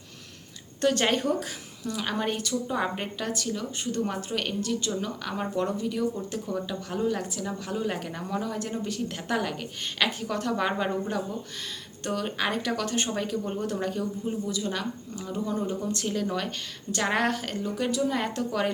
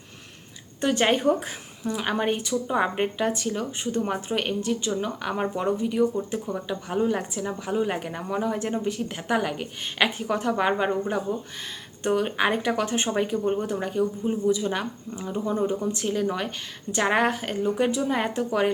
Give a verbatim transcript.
তো যাই হোক, আমার এই ছোট্ট আপডেটটা ছিল শুধুমাত্র এমজির জন্য। আমার বড় ভিডিও করতে খুব একটা ভালো লাগছে না, ভালো লাগে না, মনে হয় যেন বেশি ধ্যাতা লাগে, একই কথা বারবার উগড়াবো। তো আরেকটা কথা সবাইকে বলবো, তোমরা কেউ ভুল বুঝো না, রোহন ওরকম ছেলে নয়। যারা লোকের জন্য এত করে,